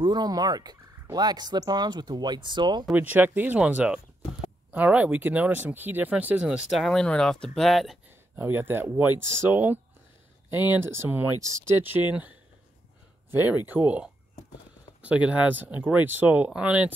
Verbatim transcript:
Bruno Marc. Black slip-ons with the white sole. We'd check these ones out. All right, we can notice some key differences in the styling right off the bat. Uh, we got that white sole and some white stitching. Very cool. Looks like it has a great sole on it.